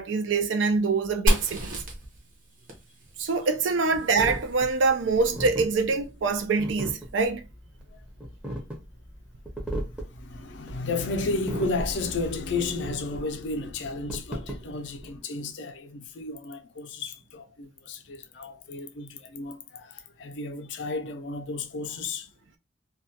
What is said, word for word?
cities listen and those are big cities. So it's not that one the most exiting possibilities, right? Definitely, equal access to education has always been a challenge, but technology can change that. Even free online courses from top universities are now available to anyone. Have you ever tried uh, one of those courses?